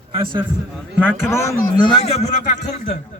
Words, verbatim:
Asif Makron nimaga bunaqa qildi?